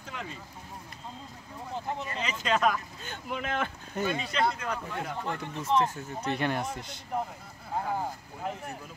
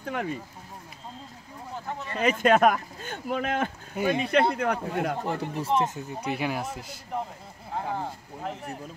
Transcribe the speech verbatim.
মারবি মনে নিঃশ্বাস নিতে পারছিস না। ও তো বুঝতেছে যে তুই এখানে আছিস।